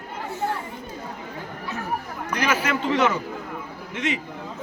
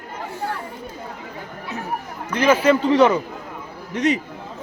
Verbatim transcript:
দিদি সেম তুমি ধরো দিদি।